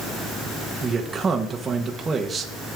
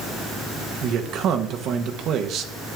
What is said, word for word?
We had come to find a place